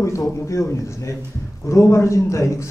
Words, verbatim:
木曜日にですね、グローバル人材育成